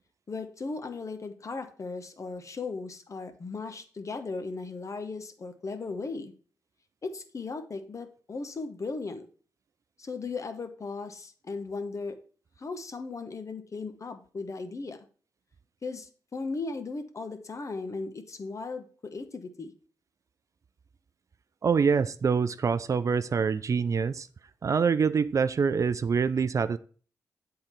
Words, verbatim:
where two unrelated characters or shows are mashed together in a hilarious or clever way. It's chaotic but also brilliant. So, do you ever pause and wonder how someone even came up with the idea? Because for me, I do it all the time and it's wild creativity. Oh, yes, those crossovers are genius. Another guilty pleasure is weirdly satisfying